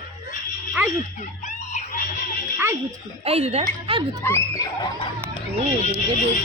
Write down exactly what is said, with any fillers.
I ভুটকু I ভুটকু এই দিদা I ভুটকু ও